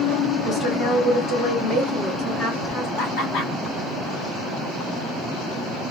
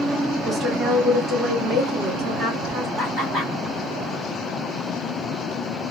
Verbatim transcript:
Mister Hale would have delayed making it till half past.